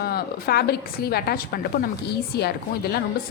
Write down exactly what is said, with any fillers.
Fabric sleeve attach பண்ணுறப்போ நமக்கு ஈஸியாக இருக்கும். இதெல்லாம் ரொம்ப